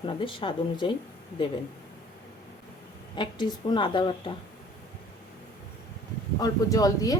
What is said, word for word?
আপনাদের স্বাদ অনুযায়ী দেবেন। এক টিস্পুন আদা বাটা, অল্প জল দিয়ে